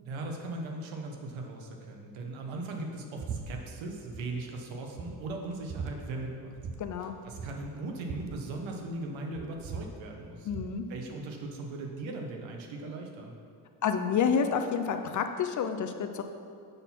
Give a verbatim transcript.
Ja, das kann man ganz schon ganz gut herauserkennen. Denn am Anfang gibt es oft Skepsis, wenig Ressourcen oder Unsicherheit, wer mitmacht. Genau. Das kann entmutigen, besonders wenn die Gemeinde überzeugt werden muss. Mhm. Welche Unterstützung würde dir dann den Einstieg erleichtern? Also mir hilft auf jeden Fall praktische Unterstützung.